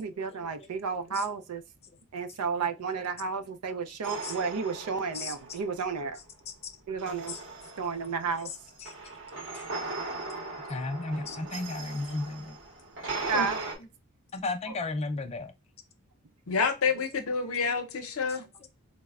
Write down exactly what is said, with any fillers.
building like big old houses, and so like one of the houses they was showing, well, he was showing them. He was on there. He was on there showing them the house. Okay, I guess I think I remember that. Uh, I think I remember that. Y'all think we could do a reality show?